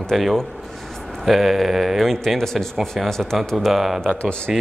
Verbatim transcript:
anterior. É, eu entendo essa desconfiança tanto da, da torcida